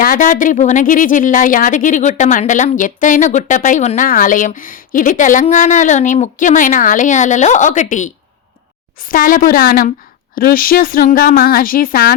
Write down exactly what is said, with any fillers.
యాదాద్రి భువనగిరి జిల్లా యాదగిరిగుట్ట మండలం ఎత్తైన గుట్టపై ఉన్న ఆలయం. ఇది తెలంగాణలోని ముఖ్యమైన ఆలయాలలో ఒకటి. స్థల పురాణం. ఋష్యశృంగ మహర్షి